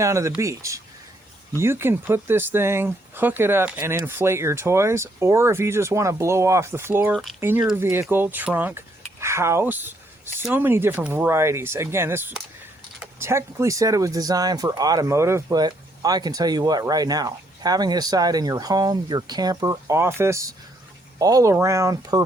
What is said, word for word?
down to the beach. You can put this thing, hook it up, and inflate your toys. Or if you just want to blow off the floor, in your vehicle, trunk, house, so many different varieties. Again, this technically said it was designed for automotive, but I can tell you what, right now, having this side in your home, your camper, office, all around perfect.